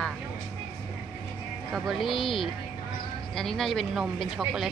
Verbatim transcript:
สตรอเบอรี่อันนี้น่าจะเป็นนมเป็นช็อกโกแลต